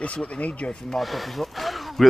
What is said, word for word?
This is what they need, Joe, from my puppies up.